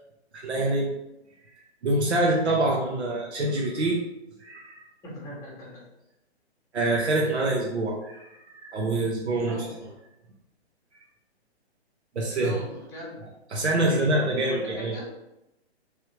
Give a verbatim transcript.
إحنا يعني بمساعدة طبعًا ChatGPT آآ خدت معانا أسبوع أو أسبوع ونُص. بس أصل إحنا اتزنقنا جامد يعني